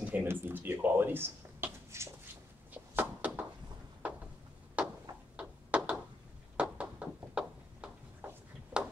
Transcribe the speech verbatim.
containments need to be equalities.